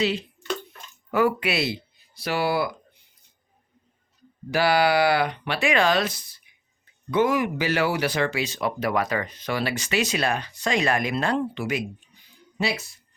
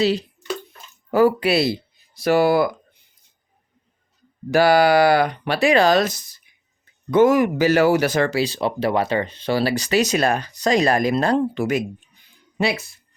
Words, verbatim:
Hey, okay, so the materials go below the surface of the water. So, nagstay sila sa ilalim ng tubig. Next,